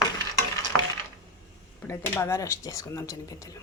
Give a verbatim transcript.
ఇప్పుడైతే బాగా రోస్ట్ చేసుకుందాం శనగగింజలు.